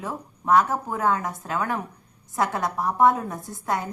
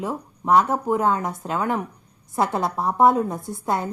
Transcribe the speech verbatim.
మాఘపురాణ శ్రవణం సకల పాపాలు నశిస్తాయని